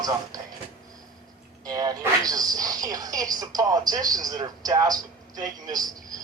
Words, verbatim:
on the pain. And he leaves, his, he leaves the politicians that are tasked with taking this